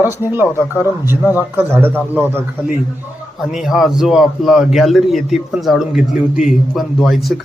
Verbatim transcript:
खरंच निघला होता, कारण जिना अख्खा झाडत आणला होता खाली आणि हा जो आपला गॅलरी आहे ती पण जाळून घेतली होती, पण धुवायचं